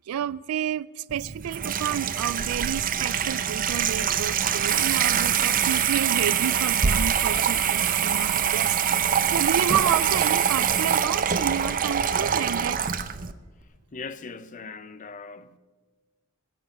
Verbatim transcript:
Uh, we specifically perform a very special puja with those days. You know, we definitely ready for them for the you know, yes. So do you have also any particular ones in your culture like that? Yes, yes, and uh,